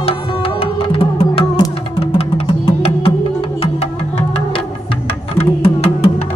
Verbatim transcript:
(no speech)